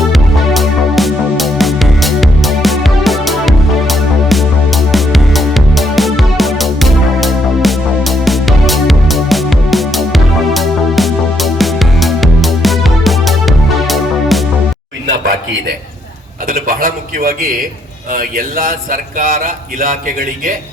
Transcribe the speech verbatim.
ಬಾಕಿ ಇದೆ. ಅದರಲ್ಲಿ ಬಹಳ ಮುಖ್ಯವಾಗಿ ಎಲ್ಲಾ ಸರ್ಕಾರ ಇಲಾಖೆಗಳಿಗೆ